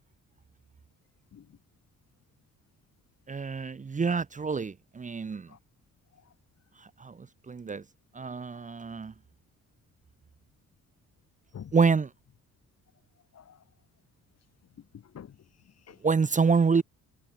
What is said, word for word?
Uh, yeah, totally. I mean, h- how to explain this? Uh, when when someone really